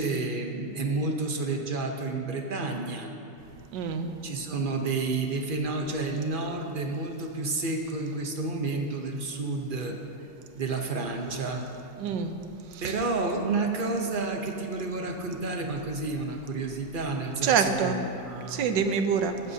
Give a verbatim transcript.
è molto soleggiato in Bretagna. Mm. Ci sono dei, dei fenomeni, cioè il nord è molto più secco in questo momento del sud della Francia. Mm. Però una cosa che ti volevo raccontare, ma così una curiosità, nel senso certo, che, sì, dimmi pure.